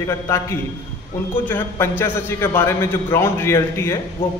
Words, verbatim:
ताकि उनको जो है पंचायत सचिव के बारे में जो ग्राउंड रियलिटी है वो